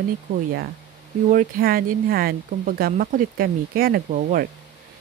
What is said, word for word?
ni Kuya. We work hand in hand, kumbaga makulit kami kaya nagwo-work.